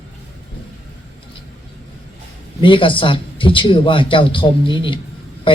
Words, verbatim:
มีกษัตริย์ที่ชื่อว่าเจ้าทมนี้เนี่ย